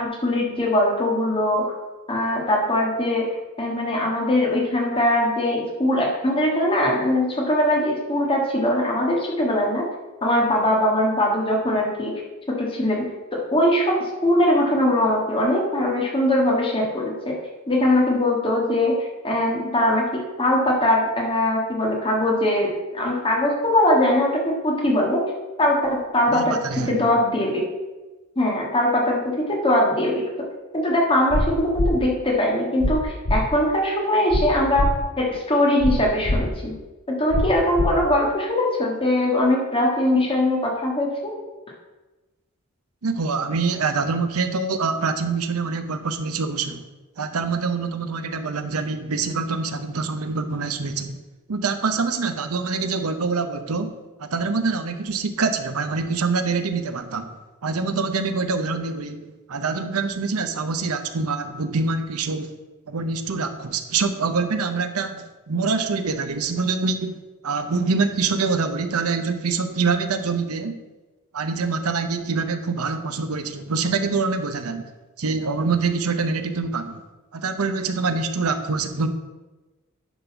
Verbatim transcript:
নাচগুলির যে গল্পগুলো, তারপর যে মানে আমাদের ওইখানকার যে স্কুল, আমাদের এখানে না ছোটবেলায় যে স্কুলটা ছিল, না আমাদের ছোটবেলায় না, আমার বাবা বা আমার দাদু যখন আর কি ছোট ছিলেন, তো ওই সব স্কুলের ঘটনাগুলো আমাকে অনেক কারণে সুন্দরভাবে শেয়ার করেছে। যেখানে আমাকে বলতো যে আহ, তারা নাকি তাল পাতার আহ, কি বলে কাগজে, আম, কাগজ তো বলা যায় না, ওটাকে পুঁথি বলে, তাল পাতা- তাল তাল পাতার পাতা, পুঁথিতে হ্যাঁ। দর দিয়ে লিখতো। হ্যাঁ, তাল পাতার পুঁথিতে দোয়াত দিয়ে লিখতো। কিন্তু দেখো আমরা সেগুলো কিন্তু দেখতে পাইনি, কিন্তু এখনকার সময় এসে আমরা স্টোরি হিসাবে শুনছি। তো তুমি কি এরকম কোনো গল্প শুনেছো যে অনেক প্রাচীন বিষয় নিয়ে কথা হয়েছে? দেখো, আমি আহ, দাদুর মুখে তো আহ, প্রাচীন মিশনে অনেক গল্প শুনেছি অবশ্যই। আর তার মধ্যে অন্যতম তোমাকে এটা বললাম যে আমি বেশিরভাগ তো আমি স্বাধীনতা সংগ্রামী গল্প নয় শুনেছি। এবং তার পাশাপাশি না দাদু আমাদেরকে যে গল্পগুলো বলতো, আর তাদের মধ্যে না অনেক কিছু শিক্ষা ছিল, মানে অনেক কিছু আমরা নেগেটিভ নিতে পারতাম। আর যেমন তোমাকে আমি কয়েকটা উদাহরণ দিয়ে বলি। আর দাদুর মুখে আমি শুনেছি না সাহসী রাজকুমার, বুদ্ধিমান কৃষক, তারপর নিষ্ঠুর রাক্ষস, এসব গল্পে না আমরা একটা মোরাল স্টোরি পেয়ে থাকি। বিশেষ করে যদি আমি আহ বুদ্ধিমান কৃষকের কথা বলি, তাহলে একজন কৃষক কিভাবে তার জমিতে আর নিজের মাথা লাগিয়ে কিভাবে খুব ভালো ফসল করেছিল, তো সেটাকে তো অনেক বোঝা যায় যে ওর মধ্যে কিছু একটা নেগেটিভ তুমি পাবে। আর তারপরে রয়েছে তোমার নিষ্ঠুর রাক্ষস, একদম